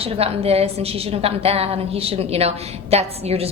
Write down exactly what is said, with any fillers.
should have gotten this and she shouldn't have gotten that and he shouldn't, you know, that's, you're just